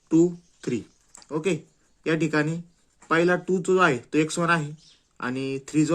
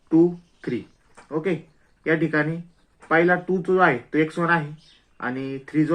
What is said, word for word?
To three. Okay, या ठिकाणी पहिला टू जो आहे तो एक्स वन आहे आणि थ्री जो